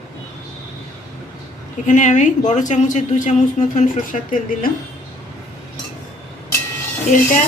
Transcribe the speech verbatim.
এখানে আমি বড় চামচের দু চামচ মতন সরষের তেল দিলাম। তেলটা